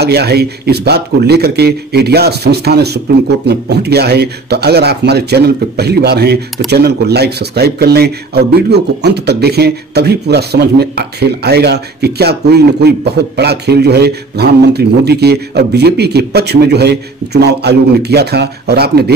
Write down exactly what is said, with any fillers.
गया है। इस बात को लेकर के एडीआर संस्थान सुप्रीम कोर्ट में पहुंच गया है। तो अगर आप हमारे चैनल पर पहली बार हैं तो चैनल को लाइक सब्सक्राइब कर लें और वीडियो को अंत तक देखें, तभी पूरा समझ में खेल आएगा कि क्या कोई न कोई बहुत बड़ा खेल जो है प्रधानमंत्री मोदी के और बीजेपी के पक्ष में जो है चुनाव आयोग ने किया था। और आपने